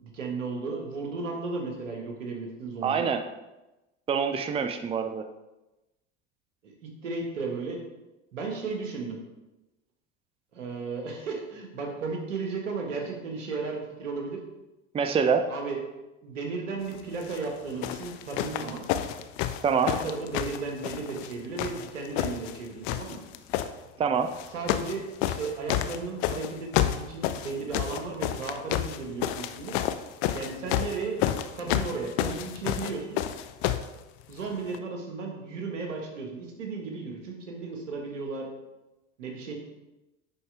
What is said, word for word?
Dikenli olduğu. Vurduğun anda da mesela yok edebilirsin zombiyi. Aynen. Ben onu düşünmemiştim bu arada. E, İttire ittire böyle. Ben şey düşündüm. Ee, bak komik gelecek ama gerçekten işe yarar bir fikir olabilir. Mesela. Abi demirden bir plaka yaptığını düşün. Sarımlı ama. Arka Tamam. tarafı demirden leke de çevirilir ve dikenli demir de çevirilir. Tamam mı? Tamam. Sadece işte ayaklarının hareket etmesi için belli bir alan var ve rahatları çizebiliyorsun üstünde. Yani sen nereye tapın oraya. Onun içine giriyorsun. Zombilerin arasından yürümeye başlıyorsun. İstediğin gibi yürü. Çünkü seni bir ısırabiliyorlar. Ne bir şey